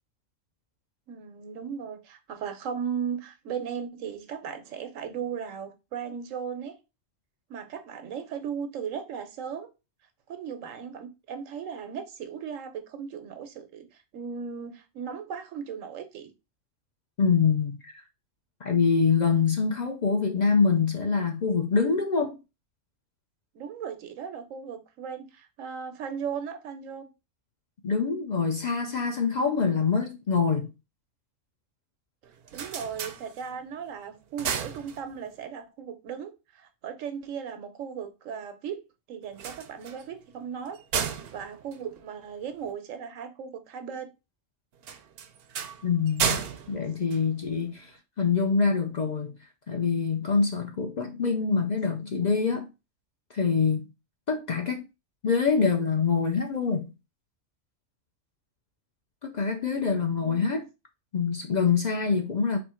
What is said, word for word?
Ừm, đúng rồi. Hoặc là không bên em thì các bạn sẽ phải đu rào Grand Zone ấy, mà các bạn đấy phải đu từ rất là sớm. Có nhiều bạn em cảm em thấy là ngất xỉu ra vì không chịu nổi sự ừm, nóng quá không chịu nổi ấy chị. Ừ. Tại vì gần sân khấu của Việt Nam mình sẽ là khu vực đứng đúng không? Đúng rồi chị, đó là khu vực Grand uh, Fan Zone á, Fan Zone. Đứng rồi xa xa sân khấu mình là mới ngồi. Đúng rồi, thật ra nó là khu vực ở trung tâm là sẽ là khu vực đứng. Ở trên kia là một khu vực à, vi ai pi thì dành cho các bạn mua vé vi ai pi thì không nói. Và khu vực mà ghế ngồi sẽ là hai khu vực hai bên. Ừ. Vậy thì chị hình dung ra được rồi. Tại vì concert của Blackpink mà cái đợt chị đi á thì tất cả các ghế đều là ngồi hết luôn. Tất cả các ghế đều là ngồi hết. Ừ, gần xa gì cũng là